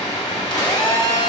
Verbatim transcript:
(no speech)